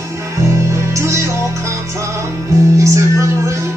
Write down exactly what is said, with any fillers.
Do they all come from? He said, Brother Ray,